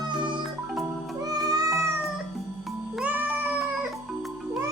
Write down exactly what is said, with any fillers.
(no speech)